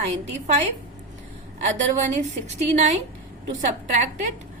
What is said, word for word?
ninety-five. Other one is sixty-nine. To subtract it,